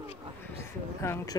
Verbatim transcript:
汤汁。